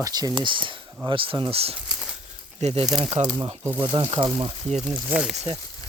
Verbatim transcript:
bahçeniz, arsanız, dededen kalma, babadan kalma yeriniz var ise